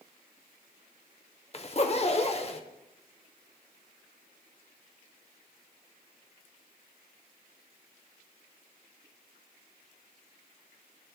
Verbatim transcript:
(no speech)